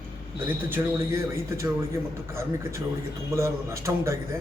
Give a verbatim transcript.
ದಲಿತ ಚಳವಳಿಗೆ, ರೈತ ಚಳವಳಿಗೆ ಮತ್ತು ಕಾರ್ಮಿಕ ಚಳವಳಿಗೆ ತುಂಬಲಾರದ ನಷ್ಟ ಉಂಟಾಗಿದೆ.